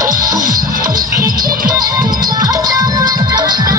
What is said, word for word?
(no speech)